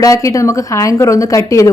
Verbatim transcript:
ചൂടാക്കിയിട്ട് നമുക്ക് ഹാങ്കർ ഒന്ന് കട്ട് ചെയ്ത്